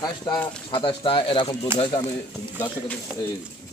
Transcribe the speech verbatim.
আঠাশটা সাতাশটা এরকম দুধ হয়েছে। আমি দর্শকদের